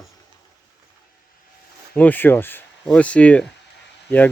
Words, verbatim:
Ну що ж, ось і як